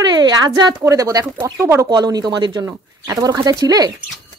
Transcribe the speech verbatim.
আজাদ করে দেবো। দেখো কত বড় কলোনি তোমাদের জন্য। এত বড় খাঁচায় ছিলে?